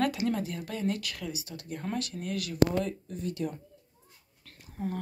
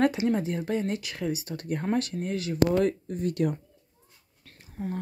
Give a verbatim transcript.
تاني ما ديال بايا نيت شخيري ستوتي هماش يعني جي فوي فيديو